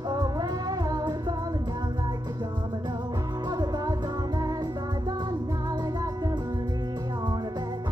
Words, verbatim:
Oh well, it's falling down like a domino.